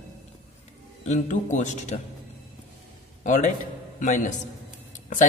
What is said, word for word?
into cos theta, all right, minus sin